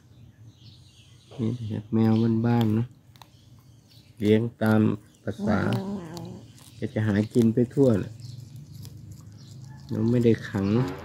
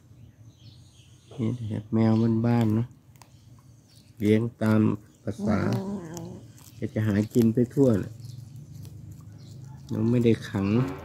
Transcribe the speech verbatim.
นี่แบบแมวบ้านๆเนาะเลี้ยงตามภาษาก็จะหากินไปทั่วเลยเราไม่ได้ขัง